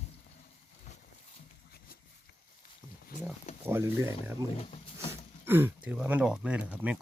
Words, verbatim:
พอเรื่อยๆนะครับมือถือว่ามันออกเลยเหรอครับแม่